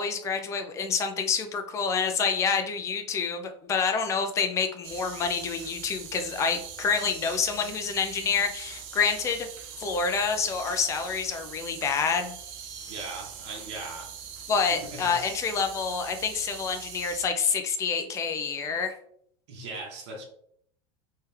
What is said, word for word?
always graduate in something super cool, and it's like, yeah, I do YouTube, but I don't know if they make more money doing YouTube, because I currently know someone who's an engineer. Granted, Florida, so our salaries are really bad. Yeah, uh, yeah. But uh, entry level, I think civil engineer, it's like sixty-eight K a year. Yes, that's